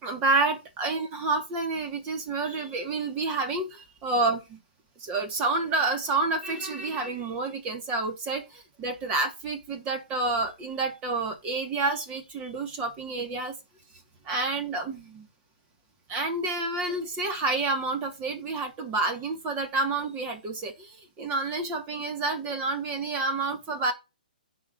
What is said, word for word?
but in offline, uh, which is more, we will be having uh, so sound uh, sound effects will be having more, we can say, outside the traffic with that uh, in that uh, areas which will do shopping areas. And um, and they will say high amount of rate, we had to bargain for that amount, we had to say. In online shopping is that there will not be any amount for bargaining,